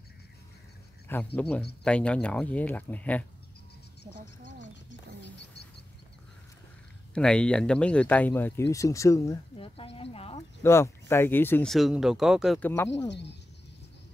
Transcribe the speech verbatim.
Không, đúng rồi, tay nhỏ nhỏ với lặt này ha. Cái này dành cho mấy người tay mà kiểu xương xương á. Đúng không? Tay kiểu xương xương rồi có cái cái móng